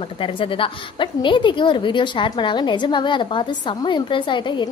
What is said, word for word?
நமக்கு தெரிஞ்சது தான். பட் நேத்திக்கு ஒரு வீடியோ ஷேர் பண்ணாங்க, நிஜமாவே அதை பார்த்து செம்ம இம்ப்ரெஸ் ஆகிட்டேன்.